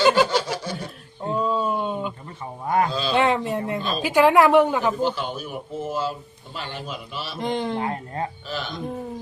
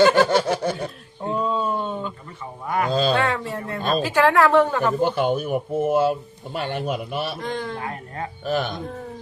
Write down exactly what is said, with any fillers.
โอ้ทำให้เขาว่าเออเมียนเมียนพิจารณาเมืองนะครับพวกเขาอยู่ว่าปูประมาณไรหัวแล้วเนาะหลายแล้ว